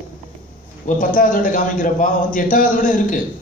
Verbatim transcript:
ஒரு பத்தாவது விட காமிக்கிறப்பா வந்து எட்டாவது விட இருக்கு.